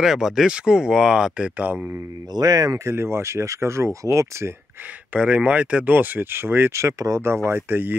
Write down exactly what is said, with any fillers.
Треба дискувати, там, лемкелі ваші, я ж кажу, хлопці, переймайте досвід, швидше продавайте їх.